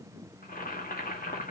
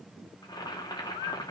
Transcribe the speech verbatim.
(no speech)